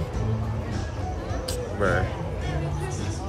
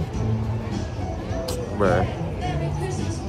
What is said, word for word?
Bruh.